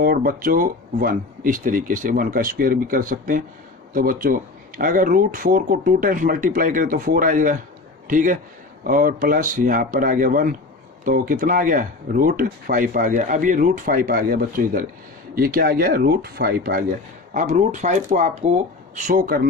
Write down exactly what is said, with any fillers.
और बच्चों वन, इस तरीके से वन का स्क्वायर भी कर सकते हैं। तो बच्चों अगर रूट फोर को टू टाइम्स मल्टीप्लाई करें तो फोर आ जाएगा, ठीक है, और प्लस यहाँ पर आ गया वन, तो कितना आ गया, रूट फाइव आ गया। अब ये रूट फाइव आ गया बच्चों, इधर ये क्या आ गया, रूट फाइव आ गया। अब रूट फाइव को आपको शो करना